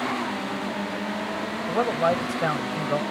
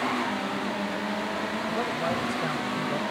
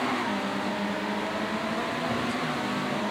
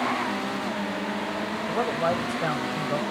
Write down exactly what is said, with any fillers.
What light is down?